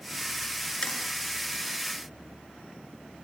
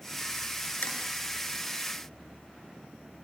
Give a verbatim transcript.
(no speech)